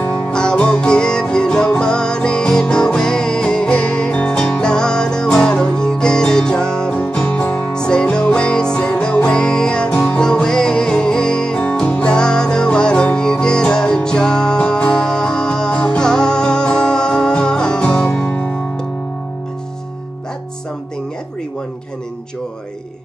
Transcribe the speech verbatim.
I won't give you no money, no way. Nah, no, why don't you get a job? Say no way, say no way, no way. Nah, no, why don't you get a job? That's something everyone can enjoy.